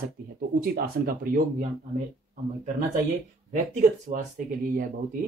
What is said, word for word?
सकती है। तो उचित आसन का प्रयोग भी हमें हमें करना चाहिए। व्यक्तिगत स्वास्थ्य के लिए यह बहुत ही